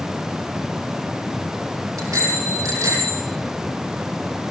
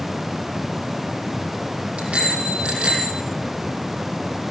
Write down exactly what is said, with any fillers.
(no speech)